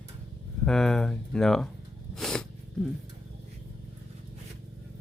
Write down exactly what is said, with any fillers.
เออเนาะ